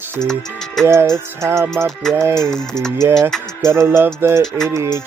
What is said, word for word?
See, yeah, it's how my brain be, yeah. Gotta love the idiot.